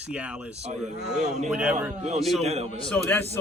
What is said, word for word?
Cialis or oh, yeah. we don't need whatever. We don't need so, that over so that's so.